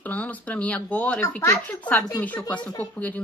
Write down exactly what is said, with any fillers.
planos pra mim. Agora eu fiquei, sabe, que me chocou assim um pouco, porque eu digo,